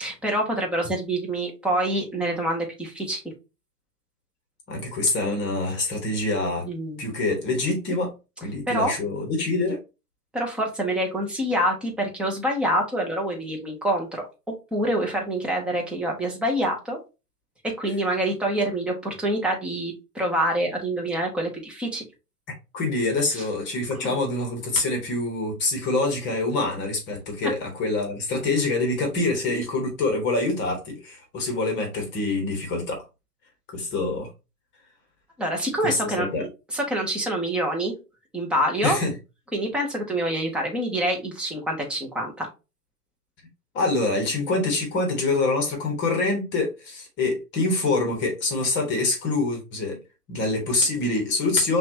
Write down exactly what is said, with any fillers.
però potrebbero servirmi poi nelle domande più difficili. Anche questa è una strategia Mh. più che legittima, quindi ti Però lascio decidere. però forse me li hai consigliati perché ho sbagliato e allora vuoi venirmi incontro, oppure vuoi farmi credere che io abbia sbagliato e quindi magari togliermi l'opportunità di provare ad indovinare quelle più difficili. Quindi adesso ci rifacciamo ad una valutazione più psicologica e umana rispetto che a quella strategica. Devi capire se il conduttore vuole aiutarti o se vuole metterti in difficoltà. Questo, Allora, siccome so questo che sta a non te. so che non ci sono milioni in palio, quindi penso che tu mi voglia aiutare, quindi direi il cinquanta e cinquanta. Allora, il cinquanta e cinquanta è giocato dalla nostra concorrente e ti informo che sono state escluse dalle possibili soluzioni